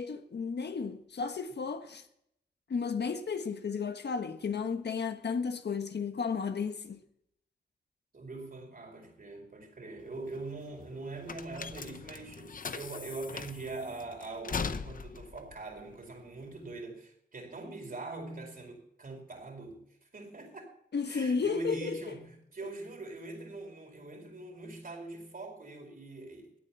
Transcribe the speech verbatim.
nenhum. Só se for umas bem específicas, igual eu te falei, que não tenha tantas coisas que me incomodam em si. Sobre o funk, ah, pode crer, pode crer. Eu, eu não, não é a minha maior playlist, mas eu, eu aprendi a, a ouvir quando eu tô focado. É uma coisa muito doida, que é tão bizarro que tá sendo cantado Sim. no ritmo, que eu juro, eu entro no, no- eu entro no, no estado de foco e, eu- e-